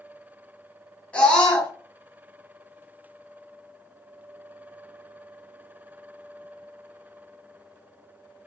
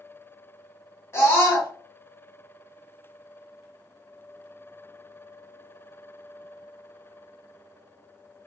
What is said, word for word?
(no speech)